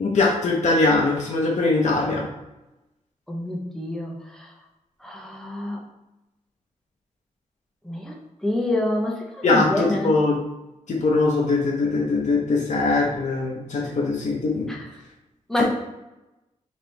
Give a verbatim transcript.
Un piatto italiano che si mangia pure in Italia. Oh mio Dio. Ah, mio Dio, ma sai che non mi Piatto viene? tipo, tipo non lo so, de- de- de- de- de- de- dessert, eh, cioè tipo, de- sì, de- Ma